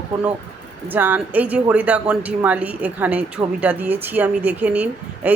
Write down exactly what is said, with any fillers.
কোনো যান, এই যে হরিদা কণ্ঠী মালি এখানে ছবিটা দিয়েছি আমি, দেখে নিন। এই